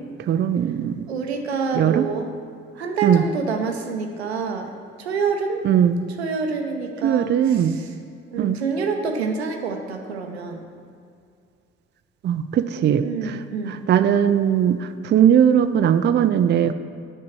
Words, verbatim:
결혼이 우리가 여름? 뭐 한 달 응. 정도 남았으니까 초여름? 응. 초여름이니까 초여름. 음, 응. 북유럽도 괜찮을 것 같다, 그러면. 어, 그치. 음, 음. 나는 북유럽은 안 가봤는데